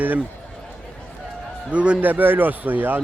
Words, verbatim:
Dedim bugün de böyle olsun ya.